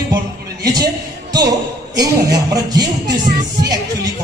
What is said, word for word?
বরণ করে নিয়েছে। তো এইভাবে আমরা যে উদ্দেশ্যে সে অ্যাকচুয়ালি